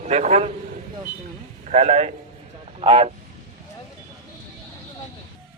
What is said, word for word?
দেখুন খেলায় আজ